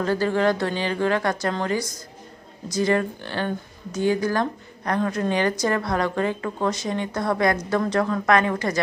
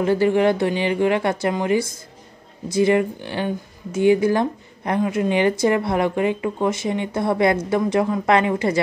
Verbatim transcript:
হলুদের গুঁড়া, ধনিয়ার গুঁড়া, কাঁচামরিচ, জিরার দিয়ে দিলাম। এখন একটু নেড়ে চেড়ে ভালো করে একটু কষিয়ে নিতে হবে, একদম যখন পানি উঠে যাবে।